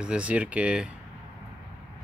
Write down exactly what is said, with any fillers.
Es decir que